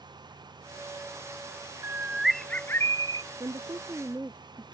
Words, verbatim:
When the filter removed